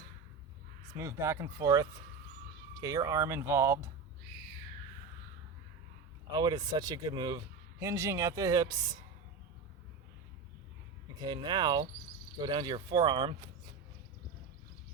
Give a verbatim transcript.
Let's move back and forth. Get your arm involved. Oh, it is such a good move. Hinging at the hips. Okay, now go down to your forearm.